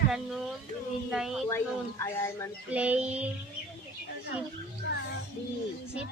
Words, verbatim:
afternoon, midnight, noon, playing, ship, ship